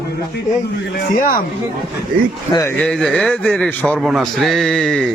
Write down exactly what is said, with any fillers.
সিয়াম এই যে এই যে সর্বনাশ রে।